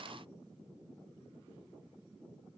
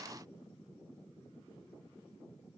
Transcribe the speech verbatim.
(no speech)